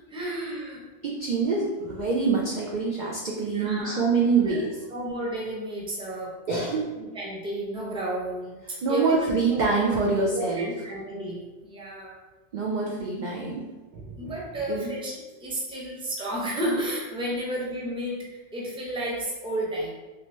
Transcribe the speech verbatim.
It changes very much, like very drastically in so many ways. No more daily meets up, no canteen, no ground. No more Everything free is time for work and yourself. family. Yeah. No more free time. But uh, You- friendship is still strong. Whenever we meet, it feels like old time.